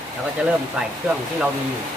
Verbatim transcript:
แล้วก็จะเริ่มใส่เครื่องที่เรามีอยู่